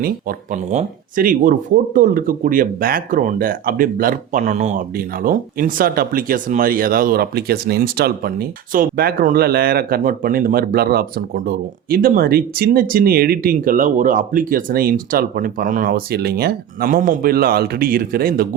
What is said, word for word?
பண்ணி ஒர்க் பண்ணுவோம். சரி, ஒரு ஃபோட்டோவில் இருக்கக்கூடிய பேக்ரவுண்டை அப்படியே பிளர் பண்ணணும் அப்படின்னாலும் இன்சார்ட் அப்ளிகேஷன் மாதிரி ஏதாவது ஒரு அப்ளிகேஷனை இன்ஸ்டால் பண்ணி ஸோ பேக்ரவுண்டில் லேயராக கன்வெர்ட் பண்ணி இந்த மாதிரி பிளர் ஆப்ஷன் கொண்டு வருவோம். இந்த மாதிரி சின்ன சின்ன எடிட்டிங்கெல்லாம் ஒரு அப்ளிகேஷனை இன்ஸ்டால் பண்ணி பண்ணணும்னு அவசியம் இல்லைங்க. நம்ம மொபைலில் ஆல்ரெடி இருக்கிற இந்த